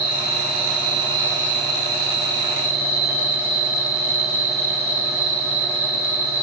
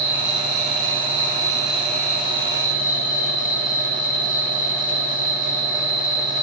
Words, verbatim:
(no speech)